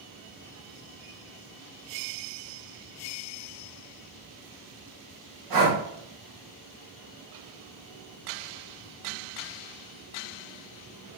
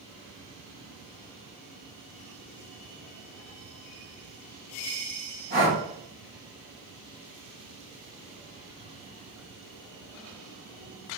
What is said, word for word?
(no speech)